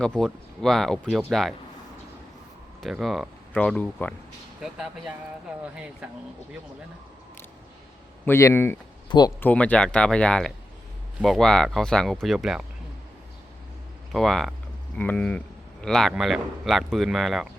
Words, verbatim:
ก็โพสต์ว่าอพยพได้แต่ก็รอดูก่อนแล้วตาพญาก็ให้สั่งอพยพหมดแล้วนะเมื่อเย็นพวกโทรมาจากตาพญาแหละบอกว่าเขาสั่งอพยพแล้วเพราะว่ามันลากมาแล้วลากปืนมาแล้ว